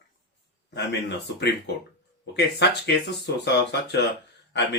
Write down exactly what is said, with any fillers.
I mean uh, Supreme Court. Okay, such cases, so, so such uh, I mean